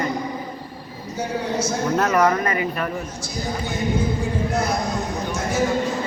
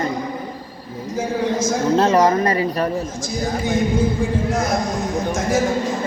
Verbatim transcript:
ఉన్న లోన్ ఉన్న రెండు సార్లు